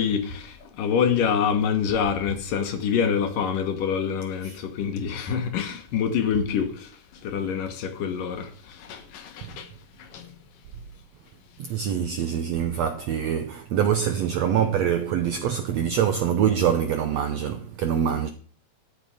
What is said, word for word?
ha voglia a mangiare, nel senso ti viene la fame dopo l'allenamento, quindi un motivo in più per allenarsi a quell'ora. Sì, sì, sì, sì, infatti devo essere sincero, ma per quel discorso che ti dicevo sono due giorni che non mangiano, che non mangio.